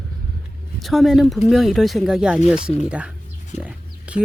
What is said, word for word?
처음에는 분명 이럴 생각이 아니었습니다. 네.